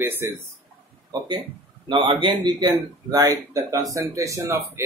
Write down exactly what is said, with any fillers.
bases. Okay. Now again we can write the concentration of